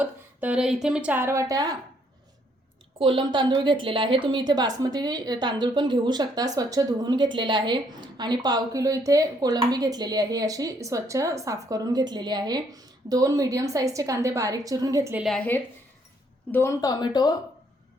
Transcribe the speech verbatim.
तर इथे मी चार वाट्या कोलम तांदूळ घेतलेला आहे. तुम्ही इथे बासमती तांदूळ पण घेऊ शकता. स्वच्छ धुवून घेतलेला आहे आणि पाव किलो इथे कोळंबी घेतलेली आहे, अशी स्वच्छ साफ करून घेतलेली आहे. दोन मीडियम साईजचे कांदे बारीक चिरून घेतलेले आहेत. दोन टोमॅटो